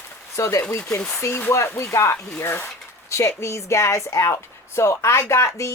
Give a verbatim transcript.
so that we can see what we got here. Check these guys out. So I got these